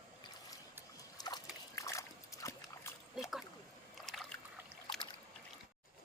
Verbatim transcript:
Đây con.